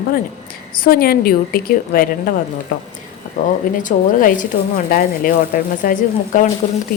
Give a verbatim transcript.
പറഞ്ഞു. സോ ഞാൻ ഡ്യൂട്ടിക്ക് വരേണ്ട വന്നു കേട്ടോ. അപ്പോൾ പിന്നെ ചോറ് കഴിച്ചിട്ടൊന്നും ഉണ്ടായിരുന്നില്ല. ഓട്ടോ മസാജ് മുക്കാൽ മണിക്കൂറിന്